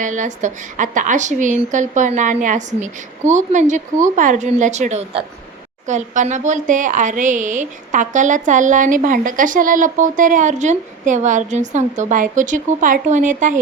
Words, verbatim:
असतं. आता अश्विन, कल्पना आणि आसमी खूप म्हणजे खूप अर्जुनला चिडवतात. कल्पना बोलते, अरे ताकाला चालला आणि भांडं कशाला लपवते रे अर्जुन. तेव्हा अर्जुन सांगतो, बायकोची खूप आठवण येत आहे